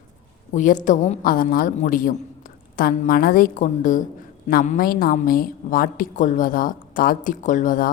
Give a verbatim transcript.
உயர்த்தவும் அதனால் முடியும். தன் மனதை கொண்டு நம்மை நாமே வாட்டிக்கொள்வதா தாழ்த்தி கொள்வதா